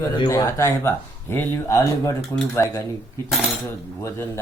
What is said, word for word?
आता हे पहा हे ऑलिव्ह कुलूप आहे का किती मोठं वजन